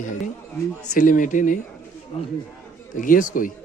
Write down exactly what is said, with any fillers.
ছেলে মেয়ে নেই তো গিয়েছ কই